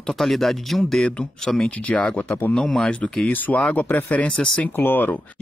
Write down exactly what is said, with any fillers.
totalidade de um dedo somente de água, tá bom? Não mais do que isso. Água, preferência sem cloro.